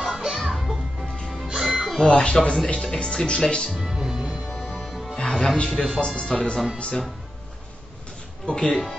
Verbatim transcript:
Boah, ich glaube, wir sind echt extrem schlecht. Ja, wir haben nicht viele Force-Kristalle gesammelt bisher. Okay.